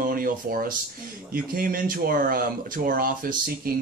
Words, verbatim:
for us. You came into our um, to our office seeking